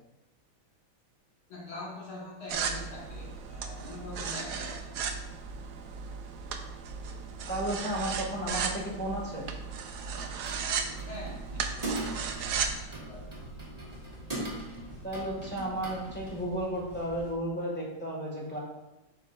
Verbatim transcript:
না ক্লাউড তো সার্ভার তো অ্যাক্টিভ থাকে, কোনো প্রবলেম নাই। তাহলে হচ্ছে আমার তখন আমার হাতে কি ফোন আছে? হ্যাঁ, তাহলে হচ্ছে আমার হচ্ছে গুগল করতে হবে, গুগল করে দেখতে হবে যে ক্লাউড